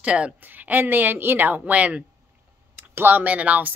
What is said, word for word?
to, and then, you know, when Plumman and all